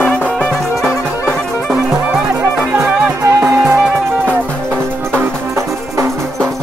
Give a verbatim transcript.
(no speech)